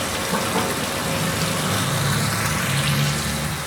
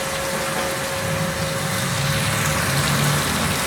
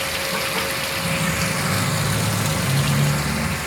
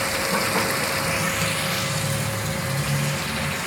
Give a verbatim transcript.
(no speech)